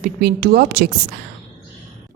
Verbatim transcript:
between two objects.